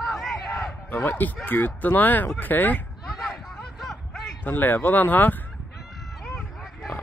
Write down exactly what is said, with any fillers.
Den var ikke ute, nei. Ok. Den lever, den her. Ja,